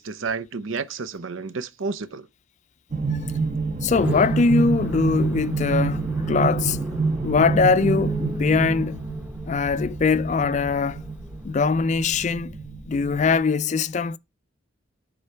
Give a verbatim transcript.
designed to be accessible and disposable. So, what do you do with uh, clothes? What are you behind uh, repair or uh, domination? Do you have a system?